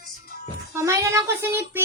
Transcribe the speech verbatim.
Kamay na lang kasi ni